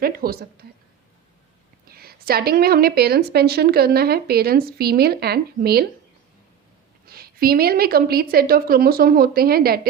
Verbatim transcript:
Fit हो सकता है। स्टार्टिंग में हमने पेरेंट्स मेंशन करना है, parents female and mail. Female में कंप्लीट सेट ऑफ क्रोमोसोम होते हैं, दैट